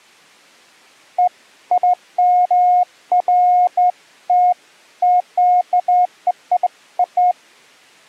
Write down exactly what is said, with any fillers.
(no speech)